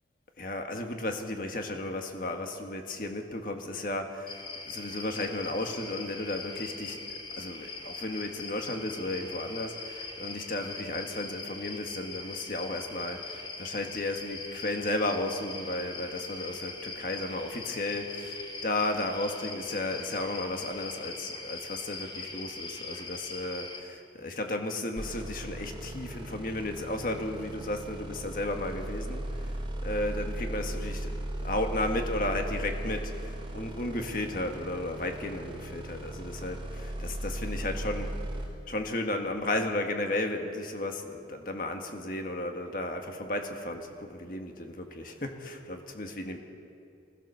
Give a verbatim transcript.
Ja, also gut, was du die Berichterstattung oder was du was du jetzt hier mitbekommst, ist ja sowieso wahrscheinlich nur 'n Ausschnitt und wenn du da wirklich dich also, auch wenn du jetzt in Deutschland bist oder irgendwo anders und dich da wirklich eins zu eins informieren willst, dann dann musst du ja auch erst mal wahrscheinlich dir erst die Quellen selber raussuchen, weil weil das, was aus der Türkei, sagen wir, offiziell da da rausdringt, ist ja ist ja auch noch mal was anderes als als was da wirklich los ist. Also, das, äh ich glaube, da musst du musst du dich schon echt tief informieren, wenn du jetzt außer du wie du sagst, ne, du bist da selber mal gewesen, äh, dann kriegt man das natürlich hautnah mit oder halt direkt mit, un ungefiltert oder oder weitgehend ungefiltert. Also, deshalb das das finde ich halt schon schon schön an am Reisen oder generell, sich so was da da mal anzusehen oder da da einfach vorbeizufahren, zu gucken, wie leben die denn wirklich? Oder zumindest wie in dem